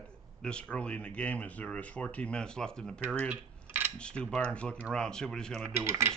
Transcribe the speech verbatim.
this early in the game as there is fourteen minutes left in the period. And Stu Barnes looking around, see what he's going to do with this